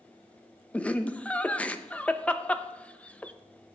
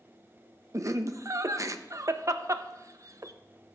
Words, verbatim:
(no speech)